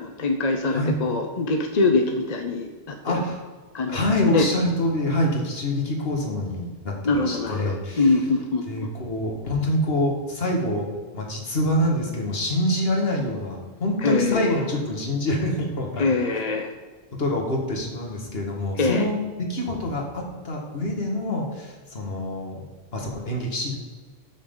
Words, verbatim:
展開されてこう、はい、劇中劇みたいになってる感じですね。はい、おっしゃる通り、はい、劇中劇構造になってまして、でこう本当にこう最後、まあ、実話なんですけども信じられないような本当に最後のじゅっぷん信じられないようなことが起こってしまうんですけれども、その出来事があった上でのその、まあ、その演劇史